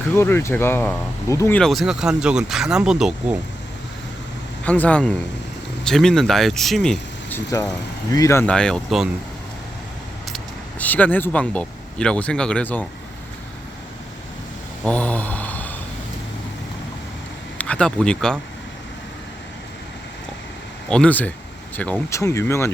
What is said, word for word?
그거를 제가 노동이라고 생각한 적은 단 한 번도 없고, 항상 재밌는 나의 취미, 진짜 유일한 나의 어떤 시간 해소 방법이라고 생각을 해서 어... 하다 보니까 어느새 제가 엄청 유명한